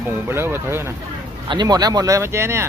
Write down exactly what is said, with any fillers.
หมูเบลอเบอร์เทอร์นะอันนี้หมดแล้วหมดเลยมาเจ๊เนี่ย